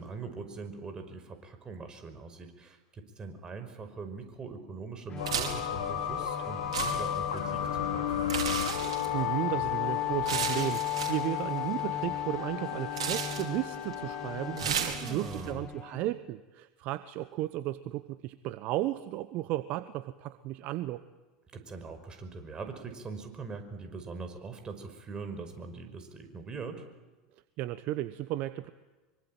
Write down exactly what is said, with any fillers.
im Angebot sind oder die Verpackung mal schön aussieht. Gibt es denn einfache mikroökonomische Methoden, um bewusst und impulsiv zu kaufen? Mhm, das ist ein großes Problem. Hier wäre ein guter Trick, vor dem Einkauf eine feste Liste zu schreiben und sich auch wirklich daran zu halten. Frag dich auch kurz, ob du das Produkt wirklich brauchst oder ob nur Rabatt oder Verpackung dich anlockt. Gibt es denn da auch bestimmte Werbetricks von Supermärkten, die besonders oft dazu führen, dass man die Liste ignoriert? Ja, natürlich. Supermärkte